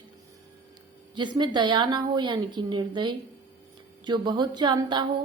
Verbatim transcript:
जिसमें दया ना हो यानी कि निर्दयी, जो बहुत जानता हो